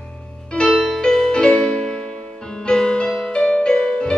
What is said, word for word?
(no speech)